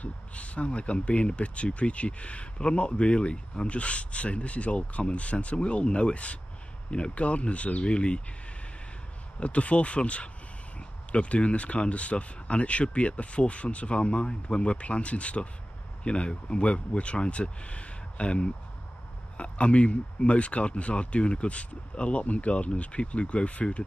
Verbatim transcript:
sound like I'm being a bit too preachy, but I'm not really. I'm just saying this is all common sense, and we all know it. You know, gardeners are really at the forefront of doing this kind of stuff, and it should be at the forefront of our mind when we're planting stuff, you know, and we're, we're trying to um, I mean, most gardeners are doing a good, allotment gardeners, people who grow food are